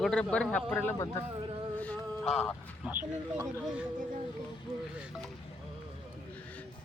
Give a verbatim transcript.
ನೋಡ್ರಿ ಬರ್ರಿ ಅಪ್ಪರೆಲ್ಲ ಬಂದಾರ. ಹಾಂ